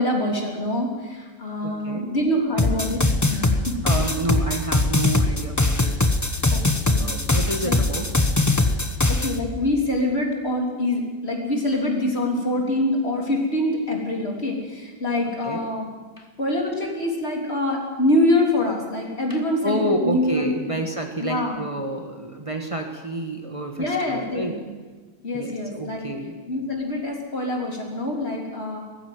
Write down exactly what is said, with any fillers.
Ella Bongiorno. Um, Okay. did you heard about it? Um, no, I have no idea about it. Uh, what is it Like, about? okay, like we celebrate on is like we celebrate this on fourteenth or fifteenth April. Okay, like Okay. uh, Poila Boishakh is like a New Year for us. Like everyone celebrate Oh, New okay. Year. Vaisakhi, like Yeah, uh, Vaisakhi uh, yeah, yeah, festival, yeah, right? exactly. Yes, Yes, yes. Like okay. we celebrate as Poila Boishakh, no? Like uh,